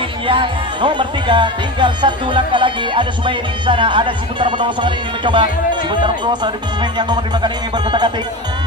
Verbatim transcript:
Ya, nomor tiga, tinggal satu langkah lagi. Ada Sumairi di sana, ada si Putra Bondowoso kali ini mencoba. Si Putra Bondowoso di posisi yang nomor lima kali ini berkotak-atik.